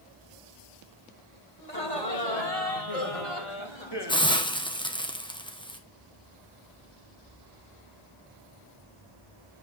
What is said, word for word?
(no speech)